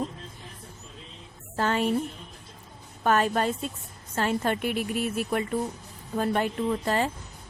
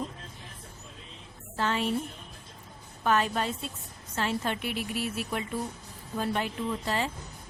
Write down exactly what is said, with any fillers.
sine pi by six, sine thirty degree is equal to one by two होता है